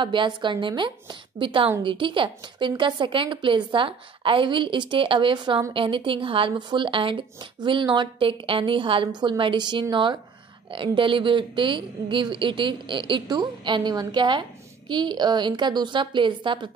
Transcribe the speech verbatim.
अभ्यास करने में बिताऊंगी। ठीक है, फिर इनका सेकंड प्लेस था I will stay away from anything harmful and will not take any harmful medicine nor deliberately give it it to anyone. क्या है कि इनका दूसरा प्लेस था